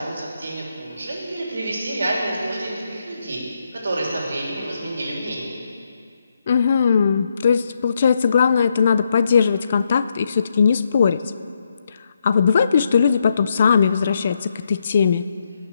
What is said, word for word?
в теме позже или привести реальные истории других людей, которые со временем изменили мнение. Мгм. То есть, получается, главное, это надо поддерживать контакт и все-таки не спорить. А вот бывает ли, что люди потом сами возвращаются к этой теме?